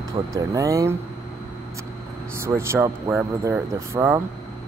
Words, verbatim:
put their name, switch up wherever they're, they're from.